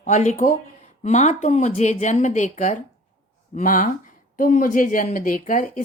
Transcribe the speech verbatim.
और लिखो, माँ तुम मुझे जन्म देकर, माँ तुम मुझे जन्म देकर इस